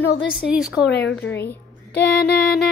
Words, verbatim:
No, this city's called Airdrie. Da-na-na.